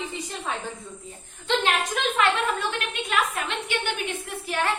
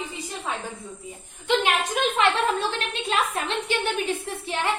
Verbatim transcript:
Artificial fibre भी होती है। तो नेचुरल फाइबर हम लोगों ने अपनी क्लास सेवेंथ के अंदर भी डिस्कस किया है,